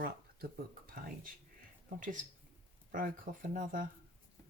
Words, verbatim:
up the book page. I've just broke off another